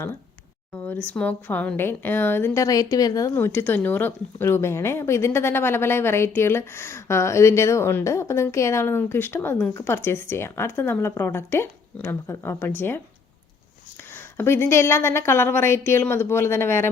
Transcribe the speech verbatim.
ഒരു smoke fountain. ഇതിൻ്റെ rate വരുന്നത് നൂറ്റി തൊണ്ണൂറ് രൂപയാണ്. അപ്പോൾ ഇതിൻ്റെ തന്നെ പല പല വെറൈറ്റികൾ ഇതിൻ്റേത് ഉണ്ട്. അപ്പോൾ നിങ്ങൾക്ക് ഏതാണ് നിങ്ങൾക്ക് ഇഷ്ടം അത് നിങ്ങൾക്ക് പർച്ചേസ് ചെയ്യാം. അടുത്ത നമ്മളെ പ്രോഡക്റ്റ് നമുക്ക് ഓപ്പൺ ചെയ്യാം. അപ്പോൾ ഇതിൻ്റെ എല്ലാം തന്നെ കളർ വെറൈറ്റികളും അതുപോലെ തന്നെ വേറെ